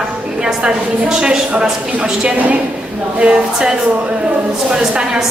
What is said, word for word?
miasta Rybnik sześć oraz gmin ościennych w celu skorzystania z